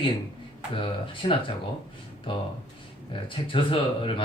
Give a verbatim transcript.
그 신학 작업 또 책 저서를